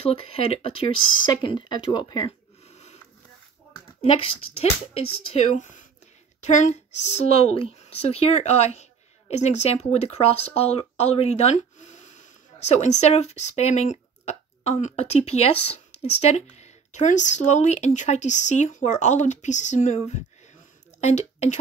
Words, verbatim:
to look ahead to your second F two up here. Next tip is to turn slowly. So here uh, is an example with the cross all already done. So instead of spamming uh, um, a T P S, instead turn slowly and try to see where all of the pieces move, and and try